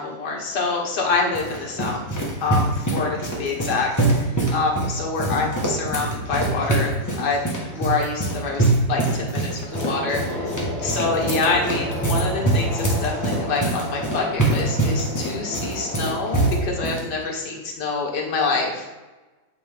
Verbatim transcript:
more. So, so I live in the South, um, Florida to be exact. Um, so where I'm surrounded by water, I where I used to live, I was like ten minutes from the water. So yeah, I mean, one of the things that's definitely like on my bucket list is to see snow because I have never seen snow in my life.